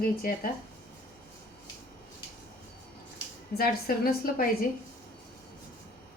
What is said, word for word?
घ्यायचे आता. जाडसर नसलं पाहिजे.